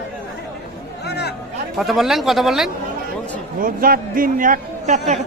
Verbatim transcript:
কত বললেন কত বললেন রোজার দিন একটা